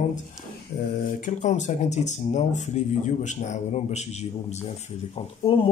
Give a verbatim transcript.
كنلقاهم ساكن تيتسناو في لي فيديو باش نعاونهم باش يجيبوا مزيان في لي كونط.